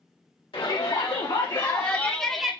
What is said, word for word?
Get it, get it, get it.